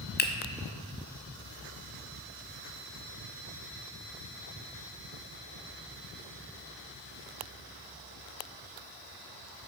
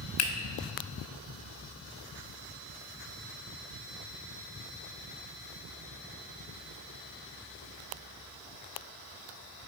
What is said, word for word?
(no speech)